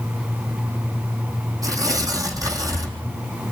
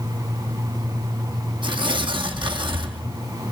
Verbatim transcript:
(no speech)